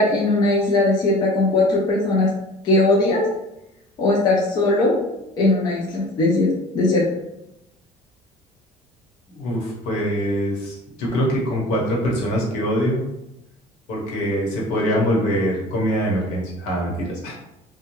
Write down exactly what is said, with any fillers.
en una isla desierta con cuatro personas que odias o estar solo en una isla desierta? Uf, pues yo creo que con cuatro personas que odio, porque se podrían volver comida de emergencia. Ah, mentiras.